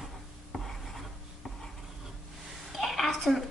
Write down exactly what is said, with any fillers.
Get some